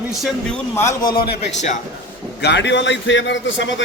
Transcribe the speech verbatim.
permission देऊन माल बोलवण्यापेक्षा गाडीवाला इथे येणार तर समाधान